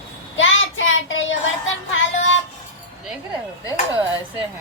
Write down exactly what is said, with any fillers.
क्या अच्छा है, ये बर्तन खा लो आप। देख रहे हो देख रहे हो ऐसे है।